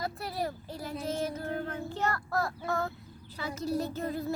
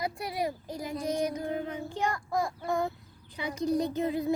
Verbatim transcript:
Atarım eğlenceye durmak yok. O o Şakir'le görürüz.